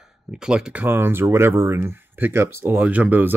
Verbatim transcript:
you collect the cons or whatever and pick up a lot of jumbos